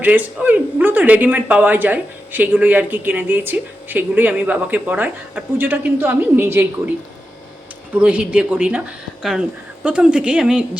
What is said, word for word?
Dress ওইগুলো তো readymade পাওয়া যায়, সেগুলোই আর কি কিনে দিয়েছি, সেগুলোই আমি বাবাকে পরাই। আর পুজোটা কিন্তু আমি নিজেই করি, পুরোহিত দিয়ে করি না, কারণ প্রথম থেকেই আমি